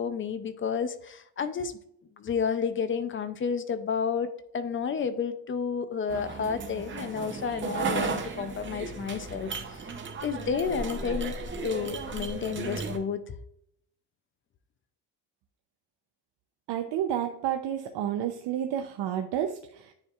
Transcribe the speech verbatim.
for me because I'm just really getting confused about I'm not able to uh, hurt them, and also I'm not able to compromise myself. Is there anything to maintain this both? I think that part is honestly the hardest